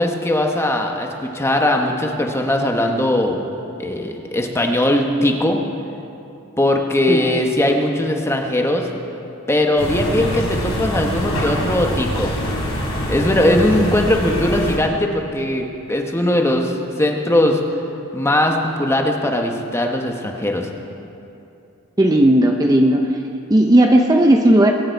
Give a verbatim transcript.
es que vas a escuchar a muchas personas hablando eh, español tico, porque sí hay muchos extranjeros, pero bien, bien que te topas alguno que otro tico. Es, bueno, es un encuentro de cultura gigante porque es uno de los centros más populares para visitar los extranjeros. Qué lindo, qué lindo. Y, y a pesar de que es un lugar